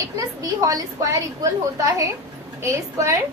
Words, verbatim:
ए plus B whole square equal होता है ए square